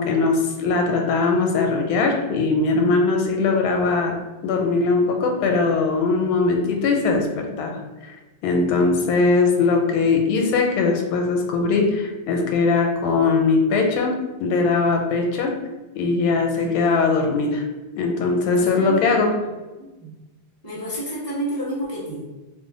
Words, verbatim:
que nos la tratábamos de arrullar y mi hermano sí lograba dormirla un poco, pero un momentito y se despertaba. Entonces lo que hice, que después descubrí, es que era con mi pecho, le daba pecho y ya se quedaba dormida. Entonces es lo que hago. Me pasó exactamente lo mismo que a ti.